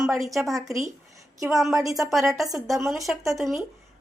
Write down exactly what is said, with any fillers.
आंबाडीच्या भाकरी किंवा आंबाडीचा पराठा सुद्धा बनवू शकता तुम्ही।